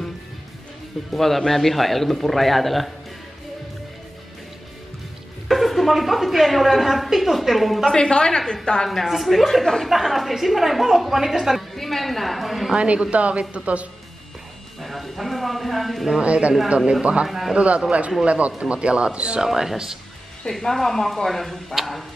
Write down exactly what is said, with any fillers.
Kuvataan meidän vihaajalla, kun me purraan jäätelöä. Joskus kun mä olin tosi pieni, oli ihan pitusti lunta. Siis ainakin tänne asti. Siis kun just et tähän asti, siinä mä näin valokuvan itsestä. Siinä mennään. Ai niin kuin tää on vittu tos. No ei tää nyt on niin paha. Katsotaan tuleeks mun levottomat jalat jossain vaiheessa. Sit mä vaan makoilen sun päälle.